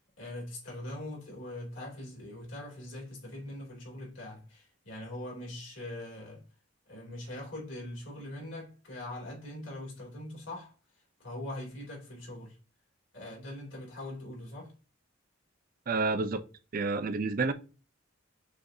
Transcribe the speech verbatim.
آه، تستخدمه وت- وتعرف إز- وتعرف ازاي تستفيد منه في الشغل بتاعك. يعني هو مش آه، آه، مش هياخد الشغل منك على قد انت لو استخدمته صح، فهو هيفيدك في الشغل. آه، ده اللي انت بتحاول تقوله، صح؟ آه بالظبط. آه، انا بالنسبه لك